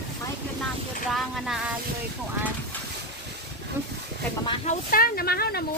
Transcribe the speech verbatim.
Ay, ganang yung ranga na ayoy kuan. Kay mamahaw ta, namahaw na mo.